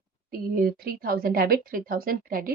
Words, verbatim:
three thousand debit, three thousand credit.